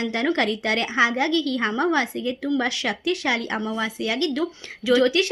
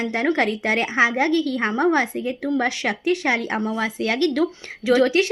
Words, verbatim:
ಅಂತಾನೂ ಕರೀತಾರೆ. ಹಾಗಾಗಿ ಈ ಅಮಾವಾಸ್ಯೆಗೆ ತುಂಬ ಶಕ್ತಿಶಾಲಿ ಅಮಾವಾಸ್ಯೆಯಾಗಿದ್ದು ಜ್ಯೋತಿಷ